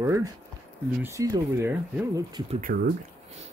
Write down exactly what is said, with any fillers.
Lucy's over there. They don't look too perturbed.